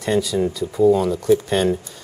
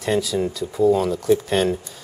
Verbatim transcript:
tension to pull on the click pen